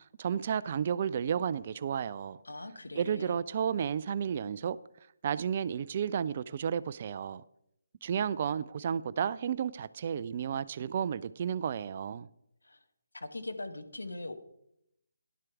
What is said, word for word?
점차 간격을 늘려가는 게 좋아요. 예를 들어 처음엔 삼 일 연속, 나중엔 일주일 단위로 조절해 보세요. 중요한 건 보상보다 행동 자체의 의미와 즐거움을 느끼는 거예요.